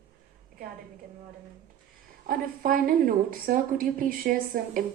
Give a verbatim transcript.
academic environment. On a final note, sir, could you please share some